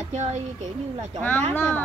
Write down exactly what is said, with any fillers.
Chơi kiểu như là chỗ đá